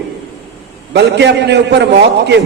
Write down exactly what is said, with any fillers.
बल्कि अपने ऊपर मौत के